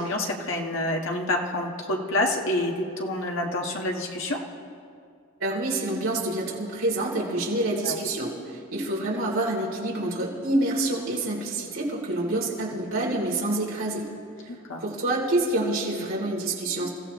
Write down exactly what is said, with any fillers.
Ambiance, elles prennent, heu, elles terminent par prendre trop de place et détournent l'intention de la discussion? Alors oui, si l'ambiance devient trop présente, elle peut gêner la discussion. Il faut vraiment avoir un équilibre entre immersion et simplicité pour que l'ambiance accompagne mais sans écraser. D'accord. Pour toi, qu'est-ce qui enrichit vraiment une discussion?